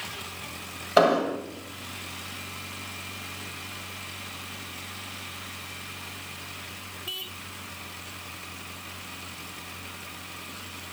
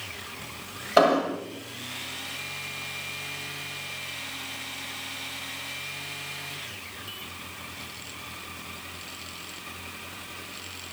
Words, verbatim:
(no speech)